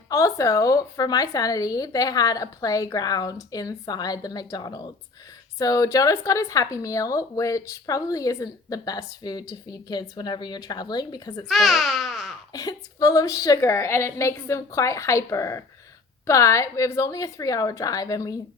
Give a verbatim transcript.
Also, for my sanity, they had a playground inside the McDonald's. So Jonas got his Happy Meal, which probably isn't the best food to feed kids whenever you're traveling because it's full of, it's full of sugar and it makes them quite hyper. But it was only a three-hour drive, and we